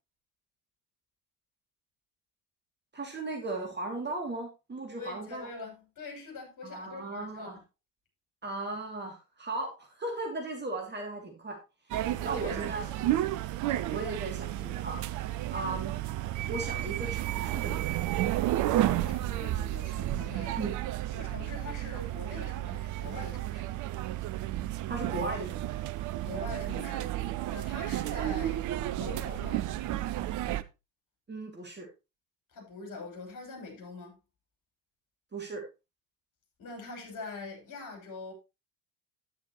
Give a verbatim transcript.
它是那个华容道吗？木质华对，你容道？猜对了，对，是的，我想的就是华容道。啊，啊，好，那这次我猜的还挺快。哎，那我现在想一下，我也有点想听啊。啊，我想了一个城市的名字。嗯，它是国外的城市。嗯，不是。它不是在欧洲，它是在美洲吗？不是。那它是在亚洲？